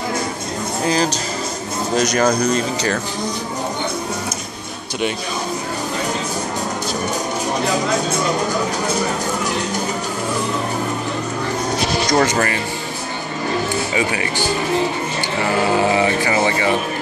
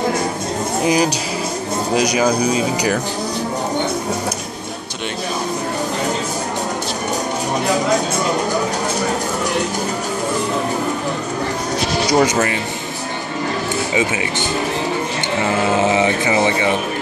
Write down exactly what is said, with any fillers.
And does Yahoo even care today? George Brand, O P E Gs, uh, kind of like a